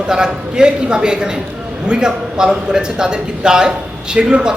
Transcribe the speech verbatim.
তারা কে কিভাবে এখানে ভূমিকা পালন করেছে, তাদের কি দায়, সেগুলোর কথা